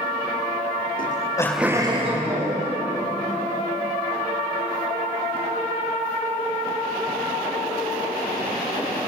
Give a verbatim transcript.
(no speech)